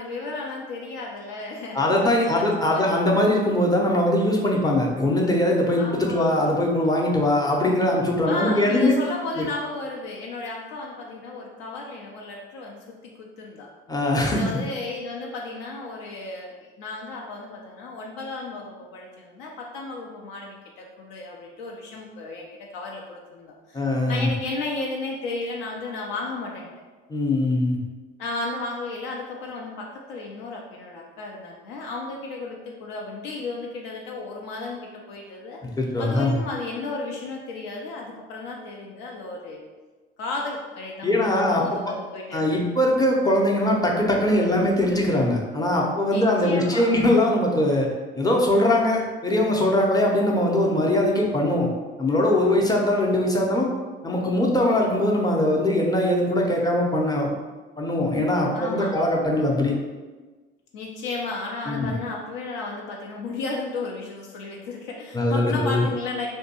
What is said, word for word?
விவரம்லாம் தெரியாதுல்ல. அதத்தான் அது அத அந்த மாதிரி இருக்கும்போது தான் நம்ம வந்து யூஸ் பண்ணிப்பாங்க. ஒண்ணும் தெரியாது, இத போய் குடுத்துட்டு வா, அத போய் வாங்கிட்டு வா அப்படிங்கிறத அனுப்பிச்சு ஆ விட்டுருவாங்க. நீங்க எழுதி சொல்லும்போது ஞாபகம் வருது. என்னோட அக்கா வந்து பார்த்தீங்கன்னா, ஒரு கவர்ல எனக்கு ஒரு லெட்டர் வந்து சுத்தி குடுத்துருந்தா. ஆ. அதாவது இது வந்து பார்த்தீங்கன்னா, ஒரு நான் வந்து அப்ப வந்து பார்த்தீங்கன்னா, ஒன்பதாம் வகுப்பு படிச்சிருந்தேன். பத்தாம் வகுப்பு மாணவி கிட்ட குடு அப்படின்ட்டு ஒரு விஷயம் க என்கிட்ட கவர்ல குடுத்துருந்தா. ஆ. நான் எனக்கு என்ன ஏதுன்னே தெரியல. நான் வந்து நான் வாங்க மாட்டேன்ட்டேன். ம். நான் வந்து வாங்கவே இல்ல. அதுக்கப்புறம் வந்து பக்கத்துல இன்னொரு அக்கா என்னோட அக்கா இருந்தாங்க. அவங்க கிட்ட குடுத்து குடு அப்படின்ட்டு இது வந்து கிட்டத்தட்ட ஒரு மாதம் கிட்ட போயிட்டது. அச்சச்சோ! ஆ. அதுவரைக்கும் அது என்ன ஒரு விஷயம்னு தெரியாது. அதுக்கப்புறம் தான் தெரிஞ்சது. அது ஒரு காதல் கடிதம் ஏன்னா, அப்ப அப்படின்னும்போது வந்து அ போயிட்டது. இப்ப இருக்க குழந்தைங்கலாம் டக்கு டக்குன்னு எல்லாமே தெரிஞ்சுக்கிறாங்க. ஆனா அப்ப வந்து அந்த நிச்சயமா. விஷயங்கள்லாம் நமக்கு ஏதோ சொல்றாங்க, பெரியவங்க சொல்றாங்களே அப்படின்னு நம்ம வந்து ஒரு மரியாதைக்கு பண்ணுவோம். நம்மளோட ஒரு வயசா இருந்தாலும், ரெண்டு வயசா இருந்தாலும், நமக்கு மூத்தவங்களா இருக்கும்போது நம்ம அத வந்து என்ன ஏதுன்னு கூட கேட்காம பண்ண பண்ணுவோம். ஏன்னா, அப்ப இருந்த ஆமா. காலகட்டங்கள் அப்படி. நிச்சயமா. ஆனா அது ம். பார்த்தீங்கன்னா, அப்பவே நான் வந்து பார்த்தீங்கன்னா, முடியாதுன்ட்டு ஒரு விஷயத்த சொல்லி வச்சிருக்கேன். நல்லது, அப்பன்னா நல்லது. பார்த்துக்கங்களேன்.